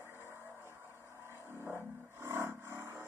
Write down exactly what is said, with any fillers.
(no speech)